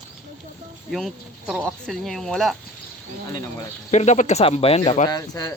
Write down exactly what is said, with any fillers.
Yung throw axle niya yung wala. Alin ang wala? Pero dapat kasama ba yan? Dapat? Sa, sa